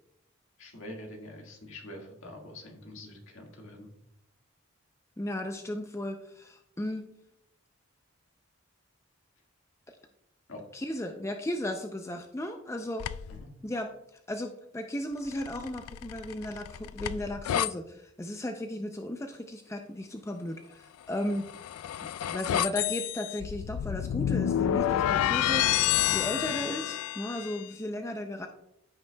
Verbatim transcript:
Schwere Dinge essen, die schwer verdaubar sind, um sie wieder kernte werden. Ja, das stimmt wohl. Hm. Ja. Käse. Ja, Käse hast du gesagt, ne? Also, ja, also bei Käse muss ich halt auch immer gucken, weil wegen der, Lak wegen der Laktose. Es ist halt wirklich mit so Unverträglichkeiten echt super blöd. Ähm, weißt du, aber da geht es tatsächlich doch, weil das Gute ist, nämlich, dass bei Käse, je älter der ist, ne, also je länger der